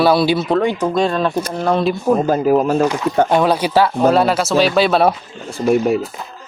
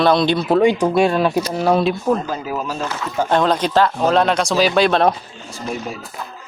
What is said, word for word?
Naong dimpul oy, tugay ra nakita naong dimpul. Uban kay wa man daw kita. Ay wala kita. Wala nang kasubaybay ba no? Kasubaybay ba.